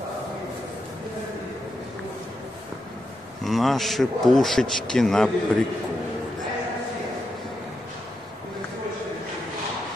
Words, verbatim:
Наши пушечки на прикол.